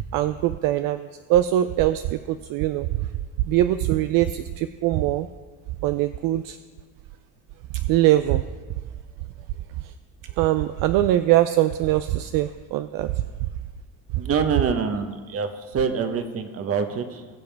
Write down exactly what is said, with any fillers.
and group dynamics. It also helps people to, you know, be able to relate with people more on a good level. Um, I don't know if you have something else to say on that. No, no, no, no, no. You have said everything about it.